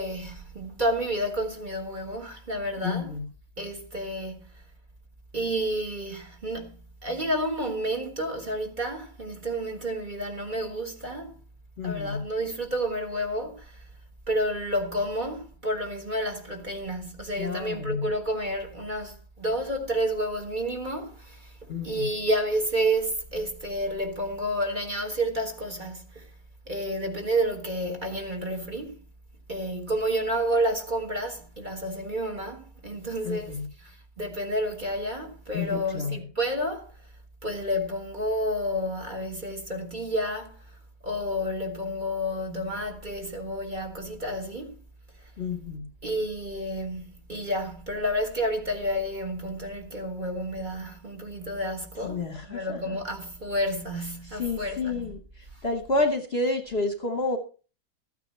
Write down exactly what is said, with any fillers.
Eh, toda mi vida he consumido huevo, la verdad. Mm. Este, y no, ha llegado un momento, o sea, ahorita, en este momento de mi vida no me gusta, la mm. verdad, no disfruto comer huevo, pero lo como por lo mismo de las proteínas. O sea, yo no. también procuro comer unos dos o tres huevos mínimo mm. y a veces este, le pongo, le añado ciertas cosas, eh, depende de lo que hay en el refri. Eh, como yo no hago las compras y las hace mi mamá, entonces uh-huh. depende de lo que haya, pero uh-huh, claro. si puedo, pues le pongo a veces tortilla o le pongo tomate, cebolla, cositas así uh-huh. y, y ya, pero la verdad es que ahorita yo ya llegué a un punto en el que el huevo me da un poquito de asco, yeah. me lo como a fuerzas, a sí, fuerzas. Sí. Tal cual, es que de hecho es como